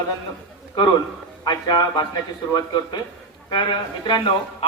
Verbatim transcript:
करून आजच्या भाषणाची सुरुवात करतोय। तर मित्रांनो